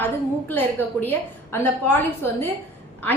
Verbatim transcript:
அது மூக்குல இருக்கக்கூடிய அந்த பாலிப்ஸ் வந்து